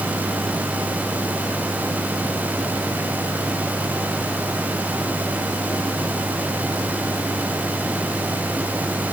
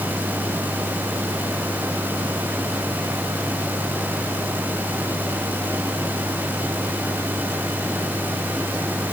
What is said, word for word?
(no speech)